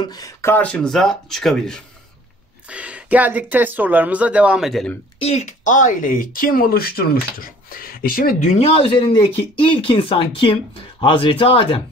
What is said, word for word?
karşınıza çıkabilir. Geldik test sorularımıza devam edelim. İlk aileyi kim oluşturmuştur? E şimdi dünya üzerindeki ilk insan kim? Hazreti Adem.